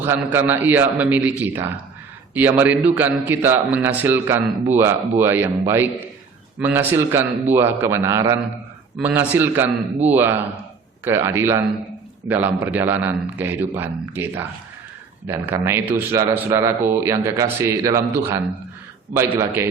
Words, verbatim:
Tuhan karena Ia memilih kita. Ia merindukan kita menghasilkan buah-buah yang baik, menghasilkan buah kebenaran, menghasilkan buah keadilan dalam perjalanan kehidupan kita. Dan karena itu, saudara-saudaraku yang kekasih dalam Tuhan, baiklah kehidupan